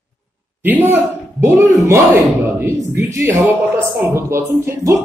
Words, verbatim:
Հիմա բոլորը ման են գալիս, բյուջեի համապատասխան հոդվածում, թե